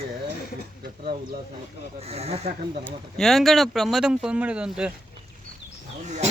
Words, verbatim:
ಏನ್ ಕಣ ಪ್ರಮೋದಂಗ್ ಫೋನ್ ಮಾಡಿದಂತೆ.